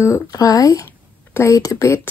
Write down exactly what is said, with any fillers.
I played a bit